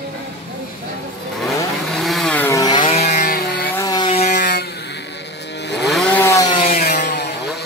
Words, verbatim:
(no speech)